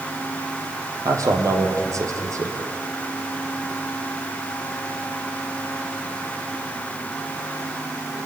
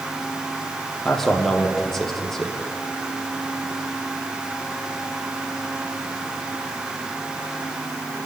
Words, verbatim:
That's our known consistency.